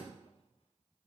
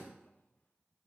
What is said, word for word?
(no speech)